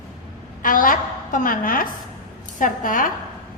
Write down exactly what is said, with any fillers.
alat pemanas, serta